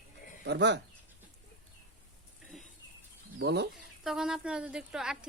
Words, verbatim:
পারবা বলো তখন আপনারা যদি একটু আর্থিক